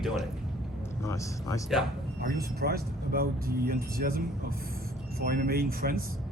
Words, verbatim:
doing it. Nice, nice. Yeah. Are you surprised about the enthusiasm of for M M A in France?